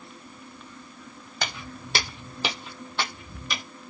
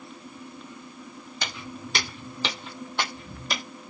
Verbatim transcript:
(no speech)